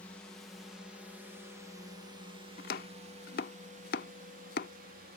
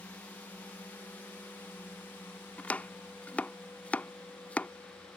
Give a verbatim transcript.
(no speech)